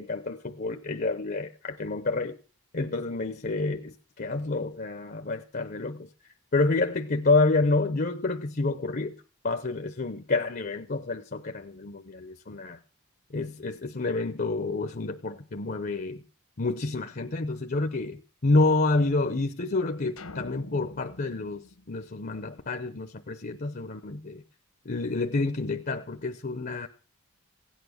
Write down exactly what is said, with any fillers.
encanta el fútbol, ella vive aquí en Monterrey, entonces me dice, es que hazlo, o sea, va a estar de locos. Pero fíjate que todavía no, yo creo que sí va a ocurrir, va a ser, es un gran evento, o sea, el soccer a nivel mundial es una, es, es, es un evento, es un deporte que mueve muchísima gente, entonces yo creo que no ha habido, y estoy seguro que también por parte de los, nuestros mandatarios, nuestra presidenta, seguramente le, le tienen que inyectar, porque es una